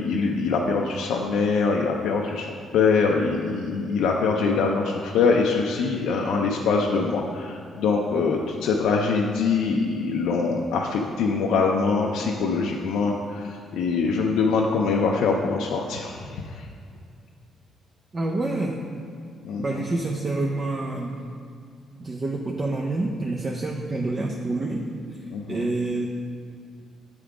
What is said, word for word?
Il, il a perdu sa mère, il a perdu son père, il, il a perdu également son frère, et ceci en l'espace de mois. Donc, euh, toutes ces tragédies l'ont affecté moralement, psychologiquement, et je me demande comment il va faire pour en sortir. Ah ouais? Bah, je suis sincèrement désolé pour ton ami, mes sincères condoléances pour lui. Et